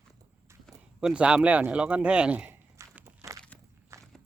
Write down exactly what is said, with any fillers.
เพิ่นสามแล้วเนี่ยล็อกกันแท้เนี่ย